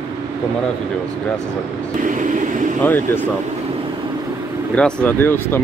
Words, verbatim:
Ficou maravilhoso, graças a Deus. Olha aí, pessoal. Graças a Deus também.